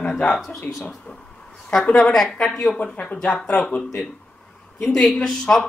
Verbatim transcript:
যা আছে সেই সমস্ত। ঠাকুর আবার এক কাঠি ওপর ঠাকুর যাত্রাও করতেন, কিন্তু এগুলো সব